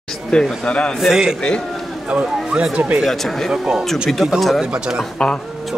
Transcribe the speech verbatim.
Este... Pacharán. C H P. C H P. Chupito de Pacharán. Ah.